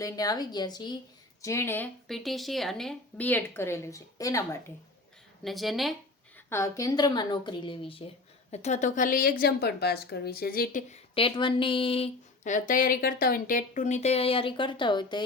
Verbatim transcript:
લઈને આવી ગયા છીએ જેણે પીટીસી અને બીએડ કરેલું છે એના માટે, અને જેને કેન્દ્રમાં નોકરી લેવી છે અથવા તો ખાલી એક્ઝામ પણ પાસ કરવી છે, જે ટેટ વનની તૈયારી કરતા હોય ને ટેટ ટુની તૈયારી કરતા હોય તો